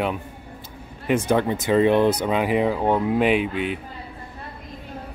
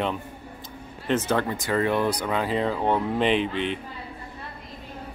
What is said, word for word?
um, his Dark Materials around here, or maybe